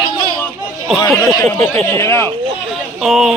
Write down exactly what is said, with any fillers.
โอ้